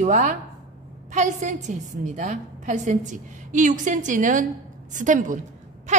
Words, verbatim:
와 팔 센티미터 했습니다. 팔 센티미터. 이 육 센티미터는 스텐분.